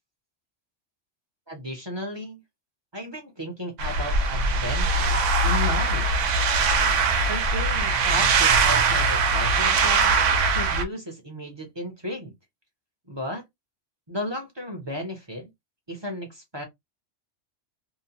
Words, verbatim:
Additionally, I've been thinking about adventure in marriage. Considering plastic outside the comfort zone produces immediate intrigue. But the long term benefit is unexpected